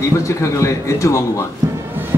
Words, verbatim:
ദീപശിഖകളെ ഏറ്റുവാങ്ങുവാൻ